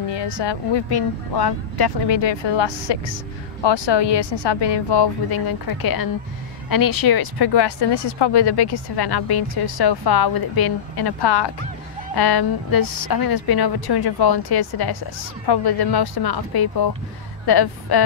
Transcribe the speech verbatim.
Years. Uh, we've been, well, I've definitely been doing it for the last six or so years since I've been involved with England cricket, and and each year it's progressed, and this is probably the biggest event I've been to so far, with it being in a park. Um, there's, I think there's been over two hundred volunteers today, so that's probably the most amount of people that have uh,